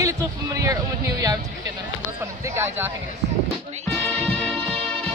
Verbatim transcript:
Een hele toffe manier om het nieuwe jaar te beginnen. Omdat het gewoon een dikke uitdaging is.